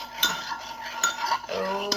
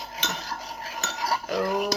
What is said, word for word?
Oh.